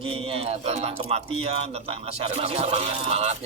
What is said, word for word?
tentang kematian, tentang nasihat-nasihatnya.